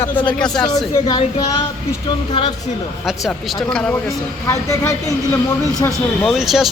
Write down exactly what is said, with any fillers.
আপনাদের কাছে আসছে গাড়িটা পিস্টন খারাপ ছিল। আচ্ছা, পিস্টন খারাপ হয়ে গেছে, খাইতে খাইতে ইঞ্জিনে মোবিল শেষ হয়ে গেছে। মোবিল শেষ